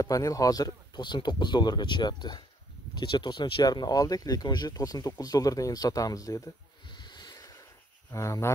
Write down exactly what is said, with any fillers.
panel hozir to'qson to'qqiz dollarga tushyapti. Kecha to'qson uch yarim ni oldik, lekin o'sha to'qson to'qqiz dollardan endi sotamiz dedi.